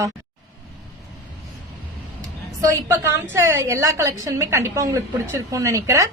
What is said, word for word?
So இப்ப காமிச்ச எல்லா கலெக்ஷனுமே கண்டிப்பா உங்களுக்கு பிடிச்சிருக்கும்னு நினைக்கிறேன்.